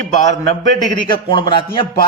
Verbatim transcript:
बार नब्बे डिग्री का कोण बनाती हैं।